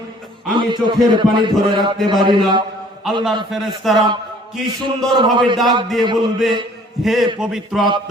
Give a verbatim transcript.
আমি চোখের পানি ধরে রাখতে পারি না। আল্লাহর ফেরেশতারা কি সুন্দর ভাবে ডাক দিয়ে বলবে, হে পবিত্র আত্মা